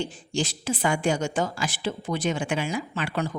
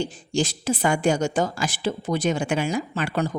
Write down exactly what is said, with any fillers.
ಎಷ್ಟು ಸಾಧ್ಯ ಆಗುತ್ತೋ ಅಷ್ಟು ಪೂಜೆ ವ್ರತಗಳನ್ನ ಮಾಡ್ಕೊಂಡು ಹೋಗಿ